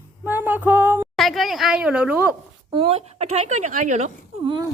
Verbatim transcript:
มามาคมไทยก็ยังอายอยู่เหรอลูกโอ้ยไทยก็ยังอายอยู่เหรอ